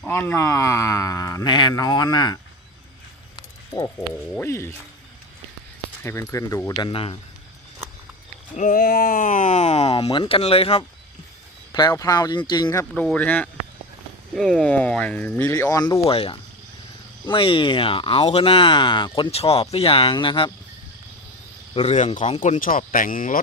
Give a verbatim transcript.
อ๋อน่าแน่นอนน่ะโอ้โหให้เพื่อนๆดูด้านหน้าโอ้เหมือนกันเลยครับแพรวๆจริงๆครับดูดิฮะโอ้ยมีลีออนด้วยอ่ะไม่เอาเถอะหน้าคนชอบสักอย่างนะครับเรื่องของคนชอบแต่งรถ